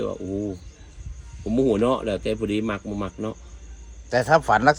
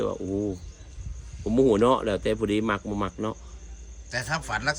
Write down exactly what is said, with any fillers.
ว่าโอ้ผมโมโหเนาะแล้วแต่ผู้ใดมักบ่มักเนาะแต่ถ้าฝันลัก